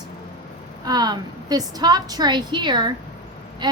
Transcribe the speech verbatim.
um, this top tray here,